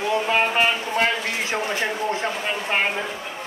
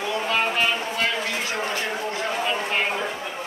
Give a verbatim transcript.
Kung naman kumain, hindi siya masyadong siyang kantahan.